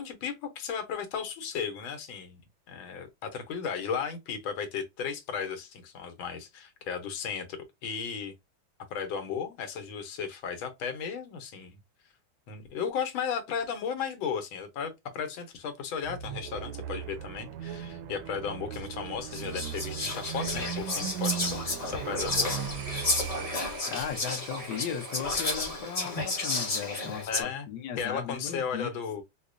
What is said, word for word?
de Pipa que você vai aproveitar o sossego, né? Assim, é, a tranquilidade. E lá em Pipa vai ter três praias assim que são as mais, que é a do centro e a Praia do Amor. Essas duas você faz a pé mesmo, assim. Um- Eu gosto mais da Praia do Amor, é mais boa, assim. A Praia a Praia do Centro só pra você olhar, tem um restaurante, você pode ver também. E a Praia do Amor, que é muito famosa, vocês já devem ter visto muita foto, né? O povo sempre posta essa Praia do Amor. Ah, já, já vi, eu tô olhando pra fotinhas dela, tem umas É, que fotinhas, né, ela, bem quando você olha bonitinhas. do,